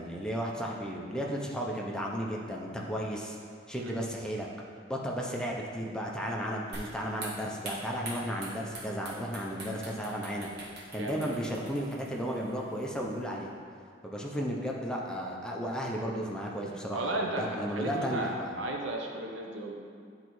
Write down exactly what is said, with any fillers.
ليه واحد صاحبي ليه اتنين صحابي كانوا بيدعموني جدا، انت كويس شد بس حيلك، بطل بس لعب كتير بقى، تعالى معانا الدروس، تعالى معانا الدرس ده، تعالى احنا رحنا عند درس كذا، رحنا عند المدرس كذا، تعالى معانا. كان دايما بيشاركوني الحاجات اللي هم بيعملوها كويسه ويقولوا لي عليها. فبشوف ان بجد لا اقوى اهلي برضه يقفوا معايا كويس بصراحه. والله انت لما بدات انجح عايز اشكر الناس دول